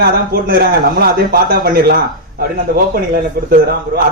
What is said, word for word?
அதான் போட்டுனுறேன், நம்மளும் அதே பாட்டா பண்ணிடலாம் அப்படின்னு அந்த ஓப்பனிங்ல எனக்கு கொடுத்தது ராம் ப்ரோ.